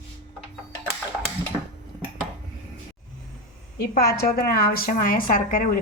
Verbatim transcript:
ഈ പാചകത്തിന് ആവശ്യമായ ശർക്കര